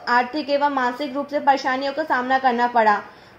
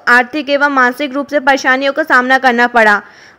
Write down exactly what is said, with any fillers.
आर्थिक एवं मानसिक रूप से परेशानियों का सामना करना पड़ा।